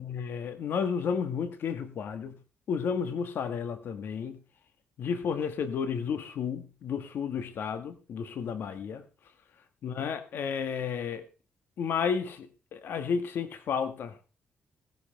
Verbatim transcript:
É, nós usamos muito queijo coalho, usamos mussarela também, de fornecedores do sul, do sul do estado, do sul da Bahia, né? É, mas a gente sente falta